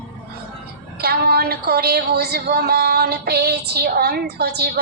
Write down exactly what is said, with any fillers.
কেমন করে বুঝবো মন পেয়েছি অন্ধ জীবন।